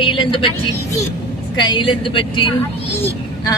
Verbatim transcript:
കയ്യിലെന്ത് പറ്റി കയ്യിലെന്ത് പറ്റി